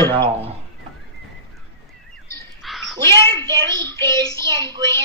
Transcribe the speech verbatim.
at all. We are very busy and Graham